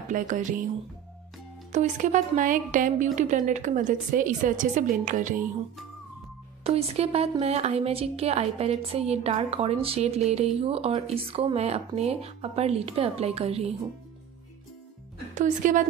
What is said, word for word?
Apply कर रही हूँ। तो इसके बाद मैं एक डैम ब्यूटी ब्लेंडर की मदद से इसे अच्छे से ब्लेंड कर रही हूँ। तो इसके बाद मैं आई मैजिक के आई पैलेट से ये डार्क ऑरेंज शेड ले रही हूँ और इसको मैं अपने अपर लिड पे अप्लाई कर रही हूँ। तो इसके बाद